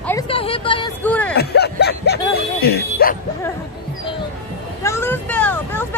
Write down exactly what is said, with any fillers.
I just got hit by a scooter. Don't lose Bill. Bill's back.